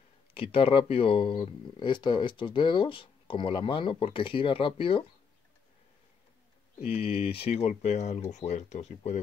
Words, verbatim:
quitar rápido esta, estos dedos, como la mano, porque gira rápido y sí golpea algo fuerte, o sí puede